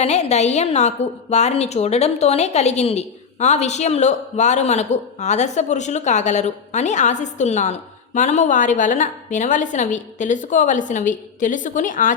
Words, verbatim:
అనే ధైర్యం నాకు వారిని చూడడంతోనే కలిగింది. ఆ విషయంలో వారు మనకు ఆదర్శ పురుషులు కాగలరు అని ఆశిస్తున్నాను. మనము వారి వలన వినవలసినవి, తెలుసుకోవలసినవి తెలుసుకుని